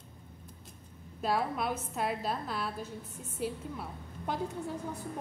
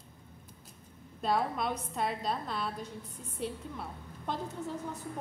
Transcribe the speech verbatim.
Dá um mal-estar danado, a gente se sente mal. Pode trazer os nossos